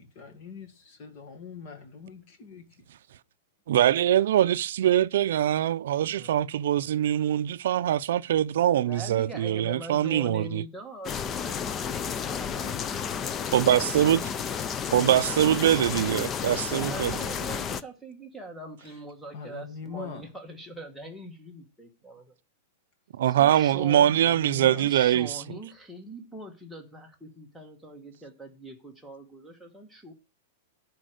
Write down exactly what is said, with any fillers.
دنی نیست، صدامون معلومه کی به کیست. ولی ادوارد یه چیزی بهت بگم، حالا چه تو هم تو بازی میموندی تو هم حتما پدرامو نه دیگه، میزدی، اگه به یعنی تو من هم دو میمردی. نمیداد خب بسته بود خب بسته بود بده دیگه، بسته بود من بده. من داشتم فکر میکردم این مذاکره آره است نیما مانیاره شاید، یعنی اینجوری بود فکرم. آها اصلا هم مانی هم شاهین میزدی رئیس شاهین بود. خیلی باجی داد وقتی هوتن رو تارگت کرد بعد یک و چهار گذاشت، اصلا شو